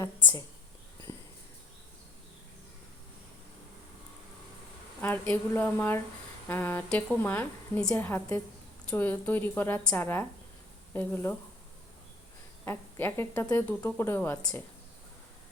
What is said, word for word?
যাচ্ছে। আর এগুলো আমার টেকোমা নিজের হাতে তৈরি করা চারা। এগুলো এক এক একটাতে দুটো করেও আছে।